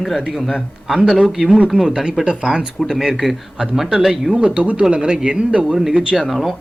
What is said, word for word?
அதிகங்க. அந்த அளவுக்கு இவங்களுக்குன்னு ஒரு தனிப்பட்ட ஃபேன்ஸ் கூட்டமே இருக்கு. அது மட்டும் இல்ல, இவங்க தொகுத்து வழங்குற எந்த ஒரு நிகழ்ச்சியா இருந்தாலும்